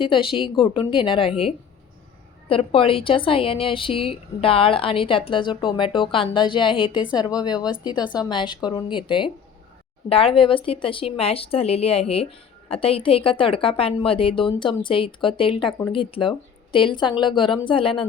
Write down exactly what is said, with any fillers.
व्यवस्थित अशी घोटून घेणार आहे। तर पळीच्या साहाय्याने अशी डाळ आणि त्यातला जो टोमॅटो कांदा जे आहे ते सर्व व्यवस्थित असं मॅश करून घेते। डाळ व्यवस्थित अशी मॅश झालेली आहे। आता इथे एका तडका पॅनमध्ये दोन चमचे इतकं तेल टाकून घेतलं। तेल चांगलं गरम झाल्यानंतर